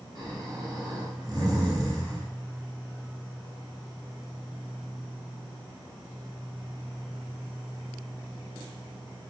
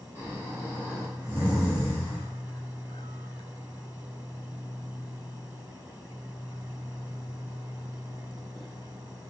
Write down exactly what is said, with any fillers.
(no speech)